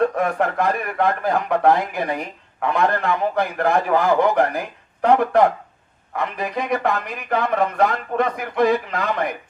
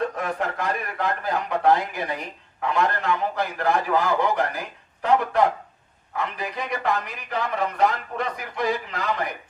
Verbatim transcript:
सरकारी रिकॉर्ड में हम बताएंगे नहीं, हमारे नामों का इंदराज वहाँ होगा नहीं, तब तक हम देखेंगे तामीरी काम रमजान पूरा सिर्फ एक नाम है।